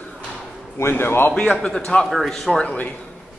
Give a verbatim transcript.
window. I'll be up at the top very shortly.